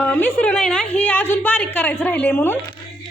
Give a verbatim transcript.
मिश्रण आहे ना, ही अजून बारीक करायचं राहिले म्हणून